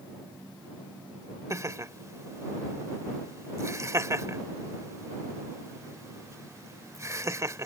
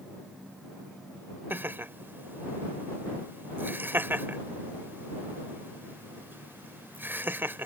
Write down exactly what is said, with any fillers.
(no speech)